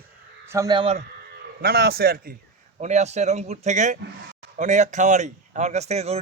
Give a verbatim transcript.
সামনে আমার নানা আছে আর কি, উনি আসছে রংপুর থেকে, উনি এক খামারি, আমার কাছ থেকে গরু